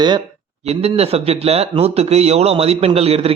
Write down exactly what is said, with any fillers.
எந்தெந்த சப்ஜெக்ட்ல நூற்றுக்கு எவ்வளோ மதிப்பெண்கள் எடுத்திருக்கீங்க